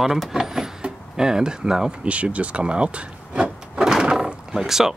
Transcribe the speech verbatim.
bottom, and now it should just come out like so.